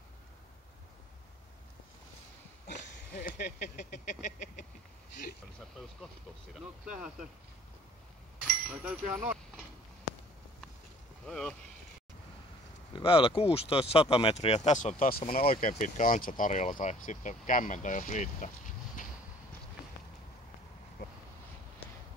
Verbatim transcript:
Sä et tajus kattoo sitä. No tehdään se. Tai täytyy ihan noin. No joo. Väylä kuusitoista sata metriä. Tässä on taas semmonen oikein pitkä antsa tarjolla tai sitten kämmentä jos riittää.